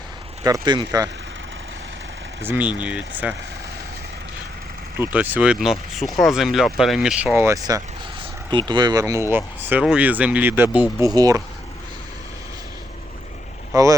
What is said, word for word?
картинка змінюється. Тут ось видно, суха земля перемішалася, тут вивернуло сирої землі, де був бугор. Але